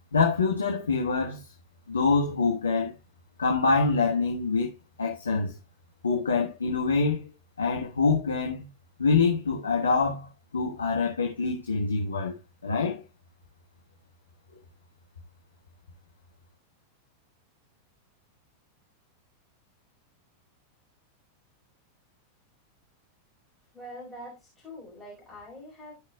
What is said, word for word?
The future favors those who can combine learning with actions, who can innovate and who can willing to adapt to a rapidly changing world, right? Well, that's true. Like, I have